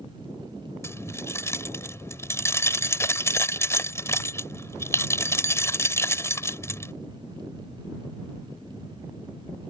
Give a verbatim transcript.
(no speech)